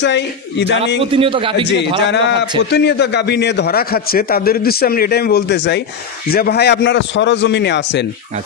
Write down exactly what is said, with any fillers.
চাই ইদানিং যারা প্রতিনিয়ত গাভী নিয়ে ধরা খাচ্ছে তাদের উদ্দেশ্যে আমি এটাই বলতে চাই যে ভাই আপনারা সরজমিনে আসেন।